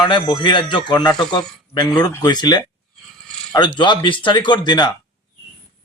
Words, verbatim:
কাৰণে বহিৰাজ্য কৰ্ণাটকক বেংগলুৰুত গৈছিলে আৰু যোৱা বিশ তাৰিখৰ দিনা